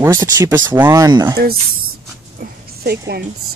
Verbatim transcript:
Where's the cheapest one? There's fake ones.